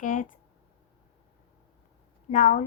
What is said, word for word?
cat. Now